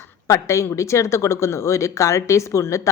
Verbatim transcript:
പട്ടയും കൂടി ചേർത്ത് കൊടുക്കുന്നു. ഒരു കാൽ ടീസ്പൂണിന്